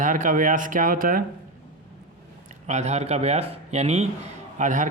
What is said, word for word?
आधार का व्यास क्या होता है? आधार का व्यास यानी आधार